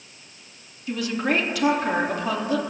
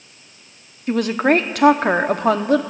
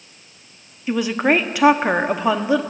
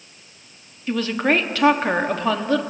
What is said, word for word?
He was a great talker upon lit